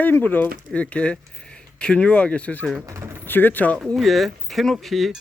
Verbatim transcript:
프레임으로 이렇게 견고하게 주세요. 지게차 위에 캐노피